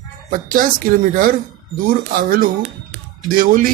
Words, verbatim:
પચાસ કિલોમીટર દૂર આવેલું દેવોલી